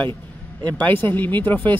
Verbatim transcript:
En países limítrofes